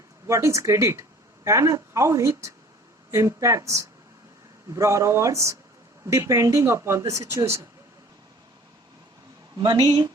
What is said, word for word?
what is credit and how it impacts borrowers depending upon the situation. Money